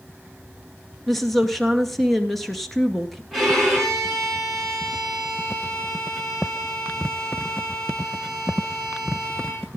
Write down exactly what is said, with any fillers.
Missus O'Shaughnessy and Mister Struble.